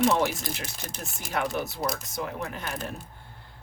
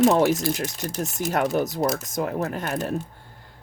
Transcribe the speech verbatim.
I'm always interested to see how those work, so I went ahead and